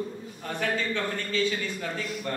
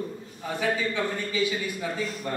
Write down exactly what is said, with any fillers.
Assertive communication is nothing but